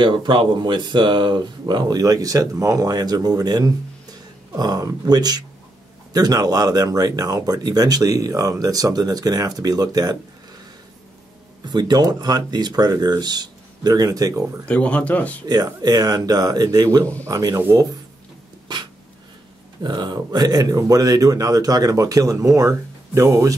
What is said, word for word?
We have a problem with, uh, well, like you said, the mountain lions are moving in, um, which there's not a lot of them right now, but eventually um, that's something that's going to have to be looked at. If we don't hunt these predators, they're going to take over. They will hunt us. Yeah, and uh, and they will. I mean, a wolf. Uh, and what are they doing now? They're talking about killing more does.